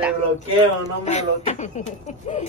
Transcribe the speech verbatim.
Me bloqueo, no me bloqueo.